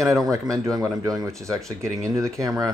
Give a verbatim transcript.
And I don't recommend doing what I'm doing, which is actually getting into the camera,